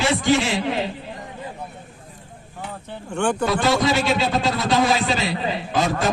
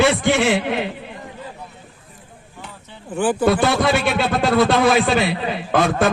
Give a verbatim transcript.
Test किए हैं। तो चौथा विकेट का पतन होता हुआ इस समय और